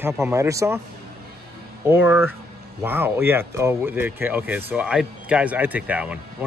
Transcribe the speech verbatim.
Cal Palmiter saw, or wow, yeah. Oh, okay, okay. So I guys, I take that one.